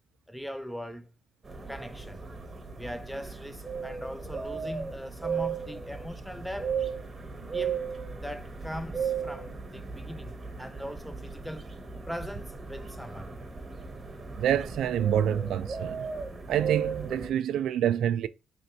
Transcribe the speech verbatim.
real world connection. We are just risk and also losing uh, some of the emotional depth if that comes from the beginning and also physical presence with someone. That's an important concern. I think the future will definitely